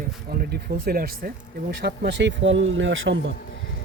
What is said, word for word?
Already ফুল চলে আসছে এবং সাত মাসেই ফল নেওয়া সম্ভব।